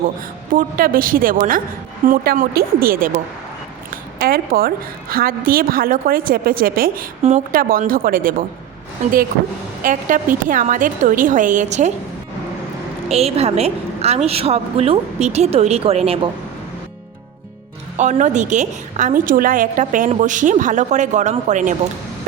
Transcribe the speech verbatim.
পুরটা বেশি দেব না, মোটামুটি দিয়ে দেব। এরপর হাত দিয়ে ভালো করে চেপে চেপে মুখটা বন্ধ করে দেব। দেখুন একটা পিঠে আমাদের তৈরি হয়ে গেছে। এইভাবে আমি সবগুলো পিঠে তৈরি করে নেব। অন্যদিকে আমি চুলায় একটা প্যান বসিয়ে ভালো করে গরম করে নেব।